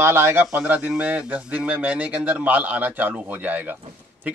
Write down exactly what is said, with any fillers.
माल आएगा पंद्रह दिन में, दस दिन में, महीने के अंदर माल आना चालू हो जाएगा।